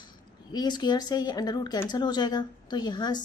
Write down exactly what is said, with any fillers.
ये स्क्वायर से ये अंडर रूट कैंसिल हो जाएगा, तो यहाँ